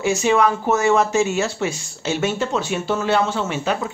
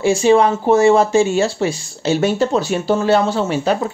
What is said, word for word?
ese banco de baterías, pues el veinte por ciento no le vamos a aumentar porque